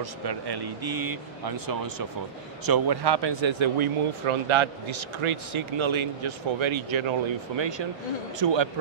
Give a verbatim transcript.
per L E D, and so on and so forth. So what happens is that we move from that discrete signaling, just for very general information, mm-hmm. to a